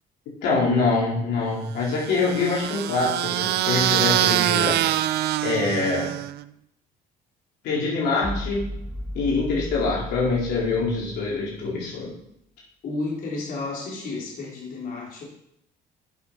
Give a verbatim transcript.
Então, não, não. Mas aqui eu, eu achei um clássico aqui. Coincidência é Perdido em Marte e Interestelar. Provavelmente você já viu um dos dois, dos dois. O Interestelar eu assisti, esse Perdido em Marte